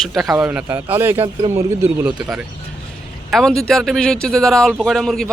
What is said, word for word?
ওষুধটা খাওয়াবে না তারা, তাহলে এখান থেকে মুরগি দুর্বল হতে পারে। এবং দ্বিতীয় একটা বিষয় হচ্ছে যে যারা অল্প কয়টা মুরগি